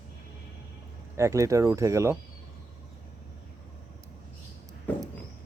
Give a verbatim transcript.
এক লিটার উঠে গেল।